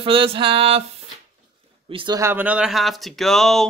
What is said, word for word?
for this half. We still have another half to go.